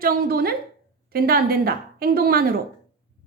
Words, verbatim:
정도는 된다 안 된다? 행동만으로.